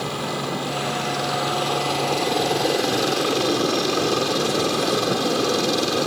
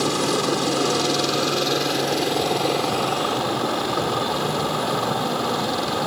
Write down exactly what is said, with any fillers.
(no speech)